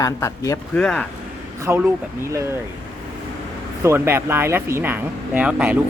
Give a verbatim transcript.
การตัดเย็บเพื่อเข้ารูปแบบนี้เลยส่วนแบบลายและสีหนังแล้วแต่ลูก